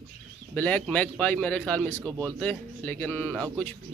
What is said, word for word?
black magpie मेरे ख्याल में इसको बोलते हैं, लेकिन अब कुछ